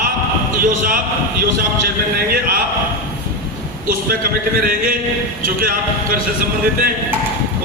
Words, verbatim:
आप यो साहब यो साहब चेयरमैन रहेंगे, आप उस पर कमेटी में रहेंगे, चूंकि आप कर से संबंधित हैं।